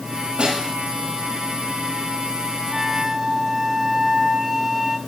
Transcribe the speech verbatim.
(no speech)